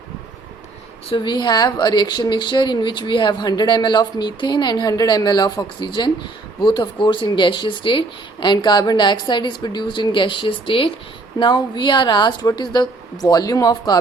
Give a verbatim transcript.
So we have a reaction mixture in which we have one hundred milliliters of methane and one hundred milliliters of oxygen, both of course in gaseous state, and carbon dioxide is produced in gaseous state. Now we are asked what is the volume of carbon